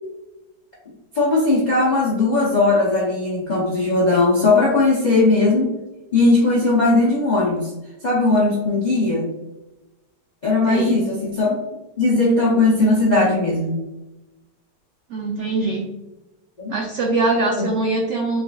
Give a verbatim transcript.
Fomos assim, ficar umas duas horas ali em Campos do Jordão, só para conhecer mesmo. E a gente conheceu mais dentro de um ônibus. Sabe um ônibus com guia? Era mais isso, Sim, assim, só dizer que estava conhecendo a cidade mesmo. entendi. Acho que se eu viajasse, eu não ia ter um